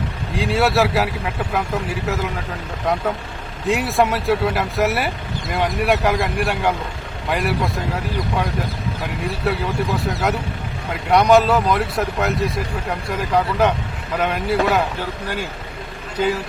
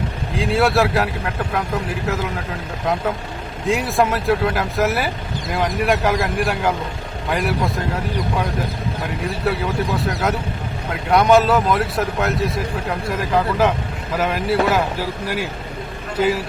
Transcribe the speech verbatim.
ఈ నియోజకవర్గానికి మెట్ట ప్రాంతం, నిరుపేదలు ఉన్నటువంటి ప్రాంతం. దీనికి సంబంధించినటువంటి అంశాలనే మేము అన్ని రకాలుగా అన్ని రంగాల్లో మహిళల కోసమే కాదు, ఉపాధి మరి నిరుద్యోగ యువతి కోసమే కాదు, మరి గ్రామాల్లో మౌలిక సదుపాయాలు చేసేటువంటి అంశాలే కాకుండా మరి అవన్నీ కూడా జరుగుతుందని